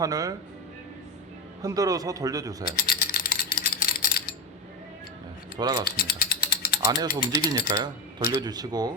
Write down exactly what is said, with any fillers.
판을 흔들어서 돌려주세요. 네, 돌아갔습니다. 안에서 움직이니까요. 돌려주시고